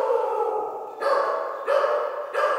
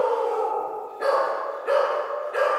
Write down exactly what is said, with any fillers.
(no speech)